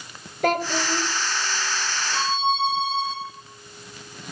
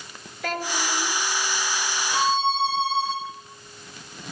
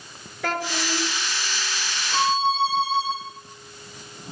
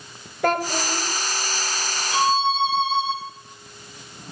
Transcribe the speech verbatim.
Stop.